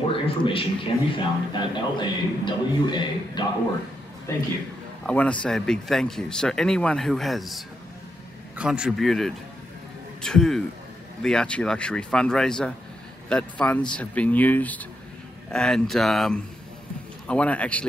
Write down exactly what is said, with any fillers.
More information can be found at L A W A dot org. Thank you. I want to say a big thank you. So anyone who has contributed to the Archie Luxury fundraiser, that funds have been used, and um, I want to actually